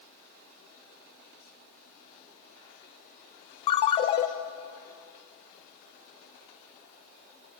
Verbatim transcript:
(no speech)